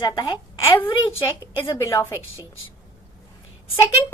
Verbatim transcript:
जाता है। Every check is a bill of exchange. Second